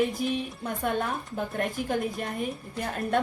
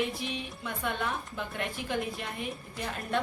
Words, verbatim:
कलेजी मसाला बकऱ्याची कलेजी आहे. इथे अंडा